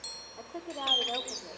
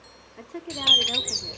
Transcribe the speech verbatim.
I took it out, it opened it.